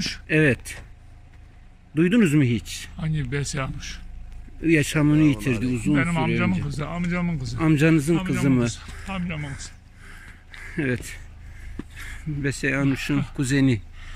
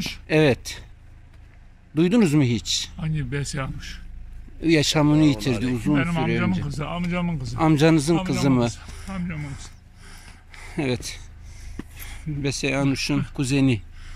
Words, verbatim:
Evet. Duydunuz mu hiç? Hangi bes yapmış? Yaşamını yitirdi uzun süre. Benim amcamın önce. kızı, amcamın kızı. Amcanızın amcamın kızı mı? Kızı. Amcamın kızı. Evet. Bese Yanuş'un kuzeni.